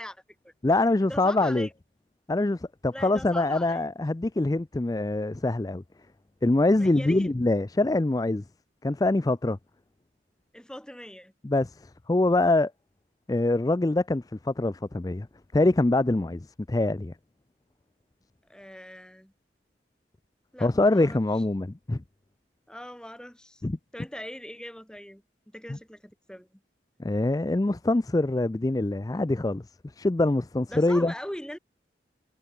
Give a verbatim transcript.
على فكره. لا انا مش ده بصعب صعب عليك. عليك. انا مش بص... طب لا ده خلاص، صعب انا عليك. انا هديك الهنت م- سهل قوي. المعز يا لدين ريت. الله، شارع المعز كان في انهي فترة؟ الفاطميه. بس هو بقى، آه، الراجل ده كان في الفترة الفاطمية، متهيألي كان بعد المعز، متهيألي يعني. آه... هو لا سؤال ما رخم اعرفش. عموما. اه ما اعرفش. طب انت ايه الاجابه؟ طيب انت كده شكلك هتكسبني. آه، المستنصر بدين الله، عادي خالص، الشدة ده صعب المستنصرية. قوي ان انا